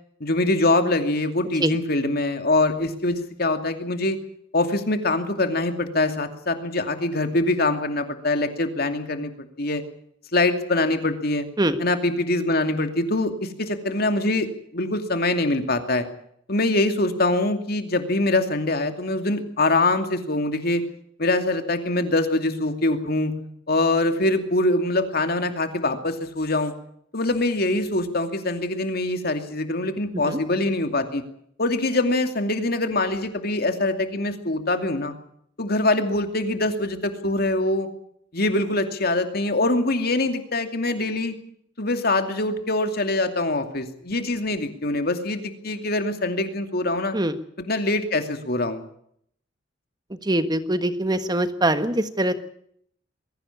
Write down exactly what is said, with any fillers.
जो मेरी जॉब लगी है वो जी। टीचिंग फ़ील्ड में है और इसकी वज़ह से क्या होता है कि मुझे ऑफ़िस में काम तो करना ही पड़ता है, साथ ही साथ मुझे आके घर पे भी काम करना पड़ता है, लेक्चर प्लानिंग करनी पड़ती है, स्लाइड्स बनानी पड़ती है, हुँ, है ना? पीपीटीज़ बनानी पड़ती है, तो इसके चक्कर में ना मुझे बिल्कुल समय नहीं मिल पाता है। तो मैं यही सोचता हूँ कि जब भी मेरा संडे आए तो मैं उस दिन आराम से सोऊँ। देखिए, मेरा ऐसा रहता है कि मैं दस बजे सो के उठूँ और फिर पूरे मतलब खाना-वाना खा के वापस से सो जाऊँ। तो मतलब मैं यही सोचता हूँ कि संडे के दिन मैं ये सारी चीज़ें करूँ, लेकिन हुँ, हुँ। पॉसिबल ही नहीं हो पाती। और देखिए, जब मैं संडे के दिन अगर मान लीजिए कभी ऐसा रहता है कि मैं सोता भी हूँ ना, तो घर वाले बोलते हैं कि दस बजे तक सो रहे हो, ये बिल्कुल अच्छी आदत नहीं है और उनको ये नहीं दिखता है कि मैं डेली सुबह सात बजे उठ के और चले जाता हूँ ऑफ़िस। ये चीज़ नहीं दिखती उन्हें, बस ये दिखती है कि अगर मैं संडे के दिन सो रहा हूँ ना, हुँ। तो इतना लेट कैसे सो रहा हूँ। जी, बिल्कुल देखिए मैं समझ पा रही हूँ जिस तरह